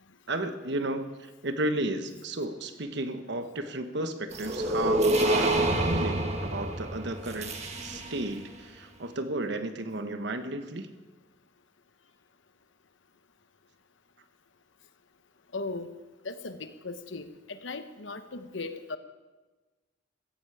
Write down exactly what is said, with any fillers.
I mean, you know, it really is. So, speaking of different perspectives, how are you thinking about the other current state of the world? Anything on your mind lately? Oh, that's a big question. I try not to get